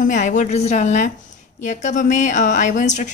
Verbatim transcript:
हमें आई word address डालना है या कब हमें आई वो इंस्ट्रक्शन